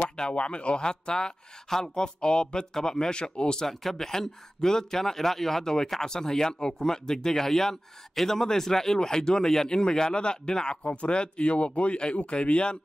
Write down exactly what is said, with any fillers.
wax dhaawacmay oo hataa hal qof oo bad qaba meesha uusan ka bixin godadkana ilaa iyo hadda way ka cabsanayaan oo kuma degdegahayaan ciidamada Israa'iil waxay doonayaan in magaalada dhinaca koonfureed iyo waqooyi ay u qaybiyaan